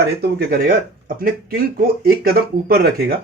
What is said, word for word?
अरे तो वो क्या करेगा, अपने किंग को एक कदम ऊपर रखेगा